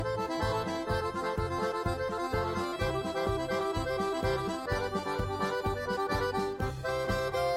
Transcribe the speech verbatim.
(no speech)